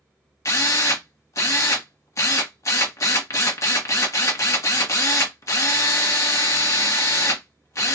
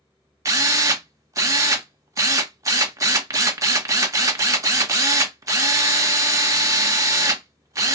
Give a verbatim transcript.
(no speech)